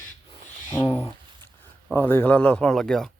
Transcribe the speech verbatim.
ਹੂੰ ਆਹ ਦੇਖ ਲਾ ਲਸਣ ਲੱਗਿਆ।